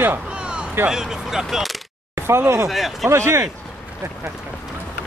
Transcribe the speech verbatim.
Aqui, ó. Aqui, ó. Aí, meu furacão. Falou. Fala, gente.